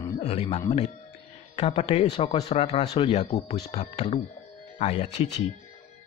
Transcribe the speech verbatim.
limang menit. Kapethike saka Serat Rasul Yakobus bab telu ayat siji.